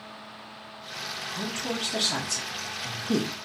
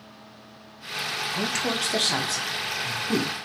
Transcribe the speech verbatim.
How torch the sunset. Hmm.